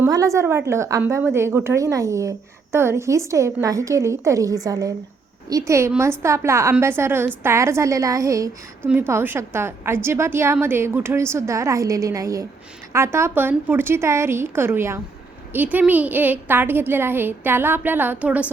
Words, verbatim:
तुम्हाला जर वाटलं आंब्यामध्ये गुठळी नाही आहे तर ही स्टेप नाही केली तरीही चालेल। इथे मस्त आपला आंब्याचा रस तयार झालेला आहे, तुम्ही पाहू शकता अजिबात यामध्ये गुठळीसुद्धा राहिलेली नाही आहे। आता आपण पुढची तयारी करूया। इथे मी एक ताट घेतलेलं आहे, त्याला आपल्याला थोडंसं